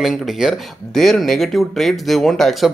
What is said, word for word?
linked here. Their negative traits they won't accept